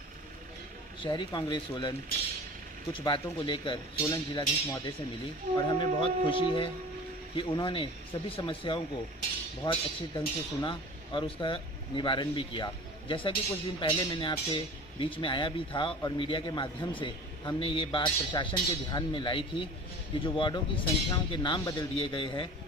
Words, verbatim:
शहरी कांग्रेस सोलन कुछ बातों को लेकर सोलन जिलाधीश महोदय से मिली और हमें बहुत खुशी है कि उन्होंने सभी समस्याओं को बहुत अच्छे ढंग से सुना और उसका निवारण भी किया। जैसा कि कुछ दिन पहले मैंने आपसे बीच में आया भी था और मीडिया के माध्यम से हमने ये बात प्रशासन के ध्यान में लाई थी कि जो वार्डों की संख्याओं के नाम बदल दिए गए हैं